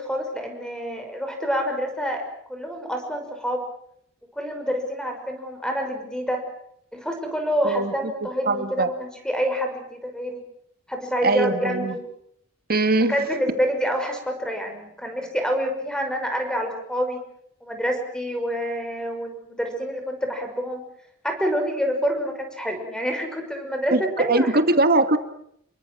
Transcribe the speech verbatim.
خالص، لإن رُحت بقى مدرسة كلّهم أصلًا صحاب وكل المدرسين عارفينهم، أنا اللي جديدة، الفصل كلّه آه، حاسّاه أكيد مضطهدني كده، ما طبعًا. كانش في أي حد جديد غيري، ما حدش عايز يقعد أيوه. جنبي، إمم. فكانت بالنسبة لي دي أوحش فترة يعني، وكان نِفْسي أوي فيها إن أنا أرجع لصحابي ومدرستي و والمدرسين اللي كنت باحبهم، حتى لون اليونيفورم ما كانش حلو، يعني أنا كنت في المدرسة أنتِ التانية ما أنتِ كنتِ كانش كارهة كل